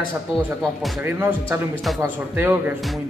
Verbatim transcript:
Gracias a todos y a todas por seguirnos, echarle un vistazo al sorteo, que es muy